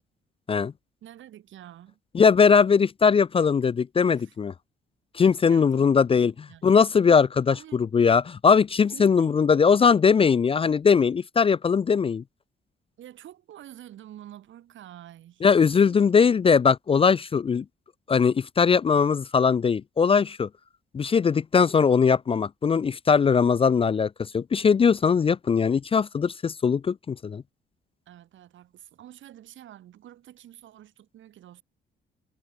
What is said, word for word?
He. Ne dedik ya? Ya beraber iftar yapalım dedik demedik mi? Kimsenin Ya umurunda değil. ya. Bu nasıl bir arkadaş Abi grubu ya? Abi kimsenin umurunda değil. O zaman demeyin ya. Hani demeyin. İftar yapalım demeyin. ya çok mu üzüldüm buna Burkay? Ya üzüldüm değil de bak olay şu. ü- Hani iftar yapmamamız falan değil. Olay şu. Bir şey dedikten sonra onu yapmamak. Bunun iftarla Ramazan'la alakası yok. Bir şey diyorsanız yapın yani. iki haftadır ses soluk yok kimseden. Evet evet haklısın. Ama şöyle de bir şey var. Bu grupta kimse oruç tutmuyor ki dostum.